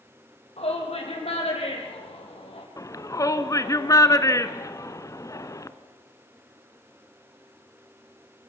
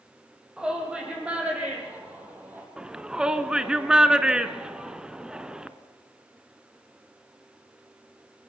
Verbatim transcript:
All the humanities! All the humanities!